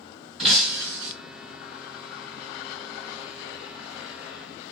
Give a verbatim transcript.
(no speech)